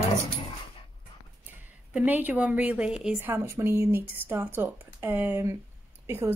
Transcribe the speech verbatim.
The major one really is how much money you need to start up, um, because